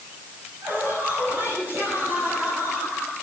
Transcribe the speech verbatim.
(no speech)